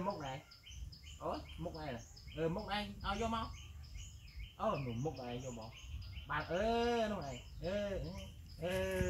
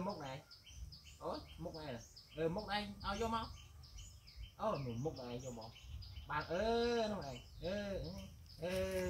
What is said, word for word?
múc này. Ủa múc này nè. Ừ múc này ao vô máu. Ồ múc này vô một. Bạn ơi lúc này. Ê ê